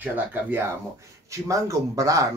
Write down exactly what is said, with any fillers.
ce la caviamo. Ci manca un brano.